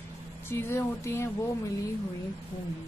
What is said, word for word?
चीजें होती हैं वो मिली हुई होंगी।